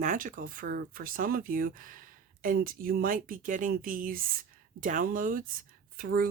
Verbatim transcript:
magical for, for some of you. And you might be getting these downloads through